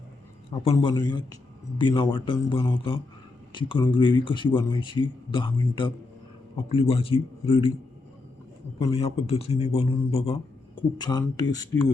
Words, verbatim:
आपण बनवूया बिना वाटण बनवता चिकन ग्रेव्ही कशी बनवायची. दहा मिनटात आपली भाजी रेडी. आपण या पद्धतीने बनवून बघा, खूप छान टेस्टी होते.